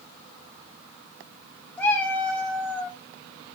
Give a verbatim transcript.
(no speech)